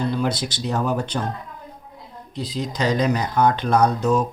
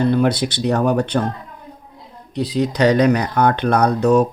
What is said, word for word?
number six दिया हुआ बच्चों, किसी थैले में आठ लाल, दो